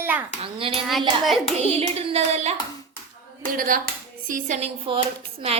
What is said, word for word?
അങ്ങനെയൊന്നുമില്ല. Seasoning four